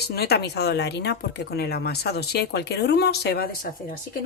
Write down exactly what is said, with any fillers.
No he tamizado la harina porque con el amasado, si hay cualquier grumo, se va a deshacer, así que